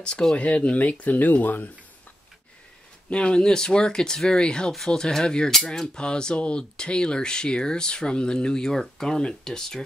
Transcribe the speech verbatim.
Let's go ahead and make the new one. Now in this work it's very helpful to have your grandpa's old tailor shears from the New York Garment District.